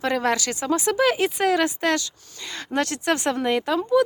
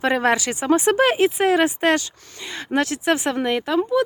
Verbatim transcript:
перевершить сама себе, і цей раз теж. Значить, це все в неї там буде.